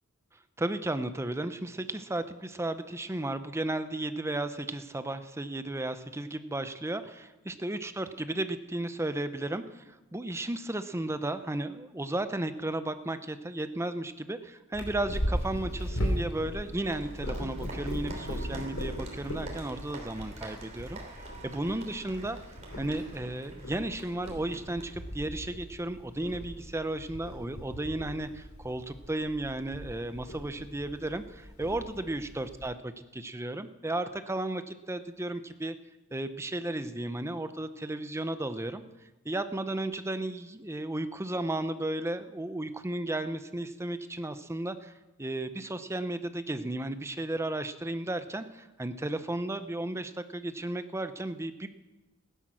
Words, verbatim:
Tabii ki anlatabilirim. Şimdi sekiz saatlik bir sabit işim var. Bu genelde yedi veya sekiz, sabah ise yedi veya sekiz gibi başlıyor. İşte üç dört gibi de bittiğini söyleyebilirim. Bu işim sırasında da, hani, o zaten ekrana bakmak yete yetmezmiş gibi, hani, birazcık kafam açılsın diye, böyle, yine, hani, telefona bakıyorum, yine bir sosyal medyaya bakıyorum derken orada da zaman kaybediyorum. E, bunun dışında, hani, eee, yan işim var. O işten çıkıp diğer işe geçiyorum. O da yine bilgisayar başında. O o da yine, hani, koltuktayım, yani, eee, masa başı diyebilirim. E, orada da bir üç dört saat vakit geçiriyorum. E, arta kalan vakitte de diyorum ki bir, eee, bir şeyler izleyeyim, hani, orada da televizyona dalıyorum. E, yatmadan önce de, hani, eee, uyku zamanı, böyle, o uykumun gelmesini istemek için aslında, eee, bir sosyal medyada gezineyim, hani, bir şeyleri araştırayım derken, hani, telefonda bir on beş dakika geçirmek varken bir bir